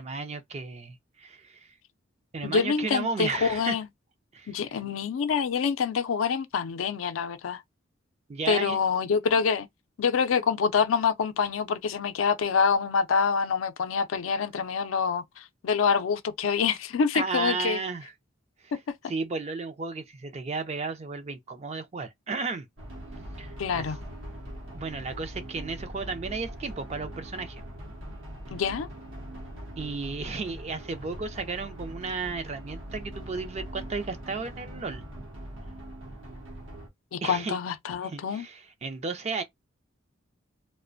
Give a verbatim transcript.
más años que... Tiene más Yo lo años que una intenté momia. jugar. ye- Mira, yo lo intenté jugar en pandemia, la verdad. Ya, ya. Pero yo creo que, yo creo que el computador no me acompañó porque se me quedaba pegado, me mataba, no me ponía a pelear entre medio de los, de los arbustos que había. Entonces, como que, Ah, sí, pues LOL es un juego que si se te queda pegado se vuelve incómodo de jugar. claro. As- Bueno, la cosa es que en ese juego también hay skin pues, para los personajes. ¿Ya? Y, y hace poco sacaron como una herramienta que tú podés ver cuánto has gastado en el LOL. ¿Y cuánto has gastado tú? En doce años.